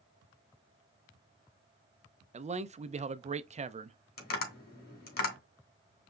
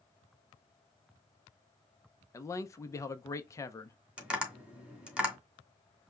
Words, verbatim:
At length we beheld a great cavern.